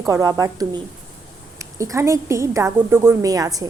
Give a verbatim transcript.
করো আবার তুমি। এখানে একটি ডাগর ডোগর মেয়ে আছে,